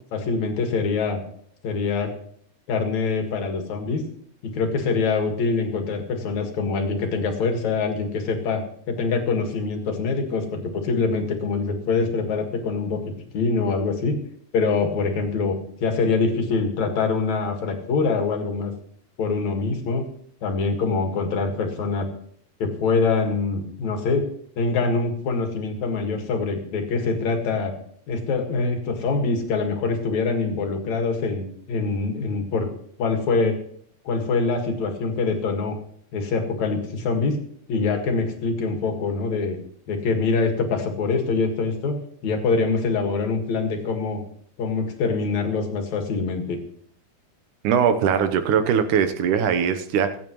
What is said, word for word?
Fácilmente sería, sería carne para los zombies y creo que sería útil encontrar personas como alguien que tenga fuerza, alguien que sepa, que tenga conocimientos médicos, porque posiblemente, como dices, puedes prepararte con un botiquín o algo así, pero, por ejemplo, ya sería difícil tratar una fractura o algo más por uno mismo. También como encontrar personas que puedan, no sé, tengan un conocimiento mayor sobre de qué se trata esta- estos zombies, que a lo mejor estuvieran involucrados en, en, en por cuál fue, cuál fue la situación que detonó ese apocalipsis zombies, y ya que me explique un poco, ¿no? De, de que mira, esto pasó por esto y esto, esto, y ya podríamos elaborar un plan de cómo, cómo exterminarlos más fácilmente. No, claro, yo creo que lo que describes ahí es ya